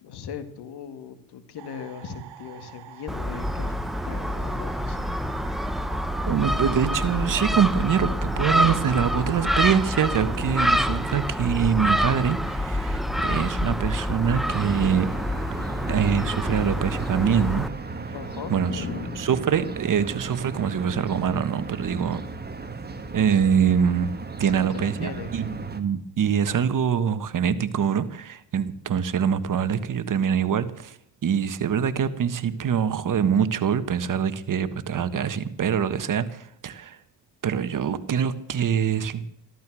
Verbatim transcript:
No sé, tú, tú tienes sentido ese miedo de que Bueno, pues de hecho, sí, compañero, te puedo hacer la otra experiencia, ya que resulta que mi padre es una persona que eh, sufre alopecia también, ¿no? ajá, Bueno, su- sufre, de hecho, sufre como si fuese algo malo, ¿no? Pero digo, eh, tiene sí, lo alopecia tiene. y, y es algo genético, ¿no? Entonces lo más probable es que yo termine igual. Y si es verdad que al principio jode mucho el pensar de que pues te vas a quedar sin pelo o lo que sea, pero yo creo que sí.